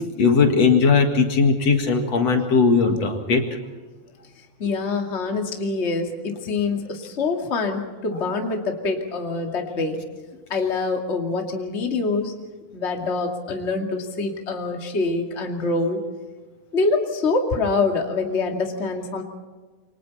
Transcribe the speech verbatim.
You would enjoy teaching tricks and command to your dog pet. Yeah, honestly, yes. It seems so fun to bond with the pet uh, that way. I love uh, watching videos where dogs uh, learn to sit, uh, shake, and roll. They look so proud when they understand something